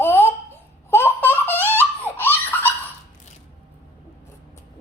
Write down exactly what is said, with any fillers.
(no speech)